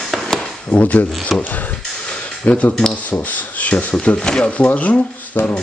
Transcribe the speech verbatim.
Вот этот вот, этот насос. Сейчас вот этот я отложу в сторону.